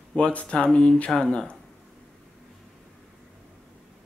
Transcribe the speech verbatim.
What's time in China?